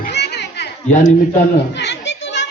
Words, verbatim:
या निमित्तानं